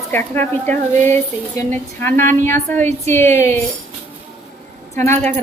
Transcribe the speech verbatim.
কাঁকড়া পিঠা হবে, সেই জন্য ছানা নিয়ে আসা হয়েছে। ছানার কাঁকড়া